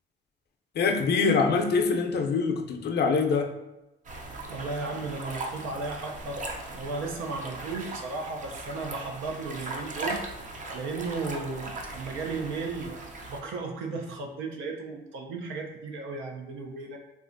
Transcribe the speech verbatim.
ايه يا كبير، عملت ايه في الانترفيو اللي كنت بتقولي عليه ده؟ والله يا عم ده انا محطوط عليا حطه. هو لسه ما عملتوش بصراحه، بس انا بحضر له اليومين دول لانه لما جالي ايميل بقراه كده اتخضيت، لقيته طالبين حاجات كتيره قوي يعني بيني وبينك.